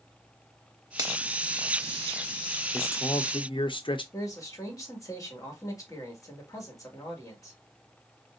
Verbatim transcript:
His twelve-year stretch. There is a strange sensation often experienced in the presence of an audience.